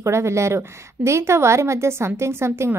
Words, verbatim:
కూడా వెళ్ళారు. దీంతో వారి మధ్య సంథింగ్ సంథింగ్